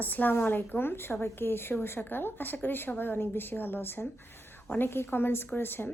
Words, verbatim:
আসসালামু আলাইকুম সবাইকে শুভ সকাল। আশা করি সবাই অনেক বেশি ভালো আছেন। অনেকেই কমেন্টস করেছেন